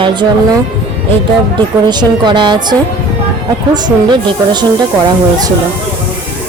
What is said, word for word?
তার জন্য এটা ডেকোরেশন করা আছে আর খুব সুন্দর ডেকোরেশনটা করা হয়েছিল।